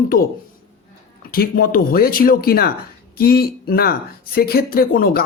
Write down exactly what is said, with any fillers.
তো ঠিকমতো হয়েছিল কি না কি না, সেক্ষেত্রে কোনো